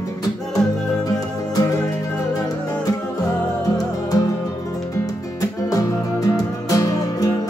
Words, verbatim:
(no speech)